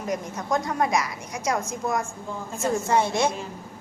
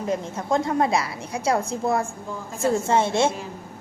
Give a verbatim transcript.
แบบนี้ถ้าคนธรรมดานี่เขาเจ้าสิบ่ซื้อใส่เด้